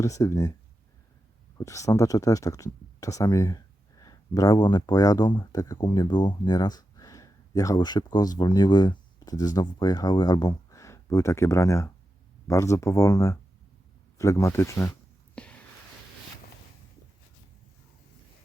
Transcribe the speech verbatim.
agresywniej. Chociaż sandacze też tak czasami brały, one pojadą, tak jak u mnie było nieraz. Jechały szybko, zwolniły, wtedy znowu pojechały, albo były takie brania bardzo powolne, flegmatyczne.